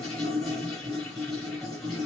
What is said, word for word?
(no speech)